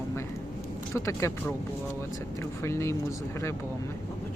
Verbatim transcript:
Хто таке пробував, оце трюфельний мус з грибами?